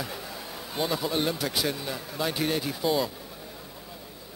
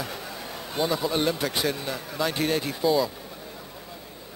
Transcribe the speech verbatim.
wonderful Olympics in uh, nineteen eighty-four.